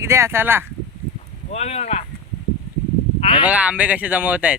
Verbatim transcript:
द्या चला. हे बघा आंबे कसे जमवत आहेत.